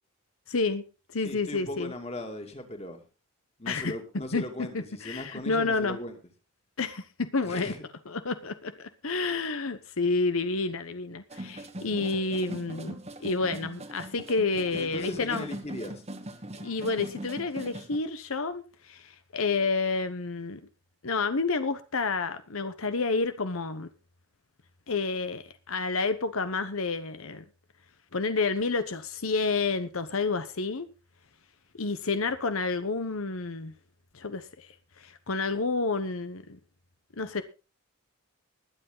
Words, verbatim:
Sí, sí, Sí, sí, estoy un sí, poco sí. enamorado de ella, pero no se lo, no se lo cuentes. Si cenás con ella, No, no no, se lo no. cuentes. Bueno. Sí, divina, divina. Y, y bueno, así que, Entonces, viste, ¿a quién no. elegirías? Y bueno, y si tuviera que elegir yo, eh, no, a mí me gusta, me gustaría ir como eh, a la época más de ponerle el mil ochocientos algo así, y cenar con algún, yo qué sé, con algún, no sé,